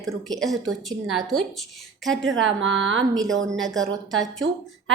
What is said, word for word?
ብሩኬ እህቶች እናቶች ከድራማ የሚለውን ነገር ወጣችሁ